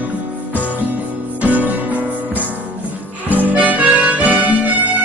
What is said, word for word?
(no speech)